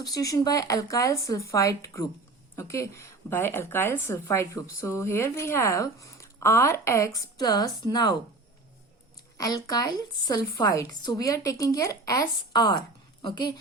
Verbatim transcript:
substitution by alkyl sulfide group. Okay, by alkyl sulfide group. So here we have R X plus now alkyl sulfide. So we are taking here S R. Okay,